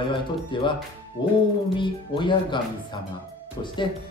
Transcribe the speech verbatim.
我々にとっては大御神親神様として